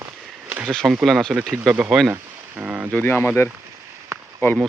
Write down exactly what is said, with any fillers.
ঘাসের সংকুলন আসলে ঠিকভাবে হয় না, যদিও আমাদের অলমোস্ট